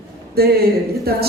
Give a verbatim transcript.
네, 일단